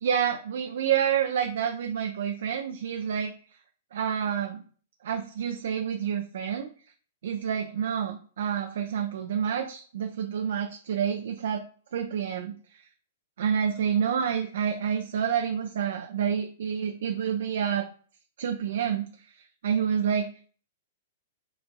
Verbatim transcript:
Yeah, we we are like that with my boyfriend. He's like, um, as you say with your friend, it's like no. Uh, for example, the match, the football match today is at three p m and I say no. I I I saw that it was a that it it, it will be at two p m and he was like,